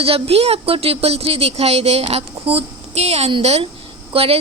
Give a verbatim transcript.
जब भी आपको ट्रिपल थ्री दिखाई दे, आप खुद के अंदर